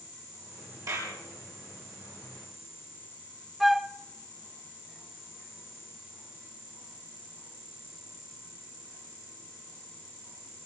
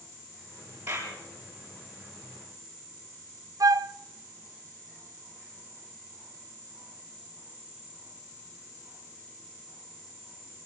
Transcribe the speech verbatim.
(no speech)